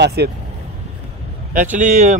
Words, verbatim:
Actually